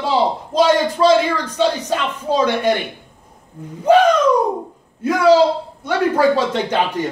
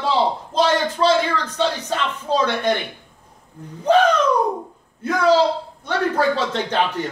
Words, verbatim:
Mall. Why, it's right here in sunny South Florida, Eddie. Woo! You know, let me break one thing down to you.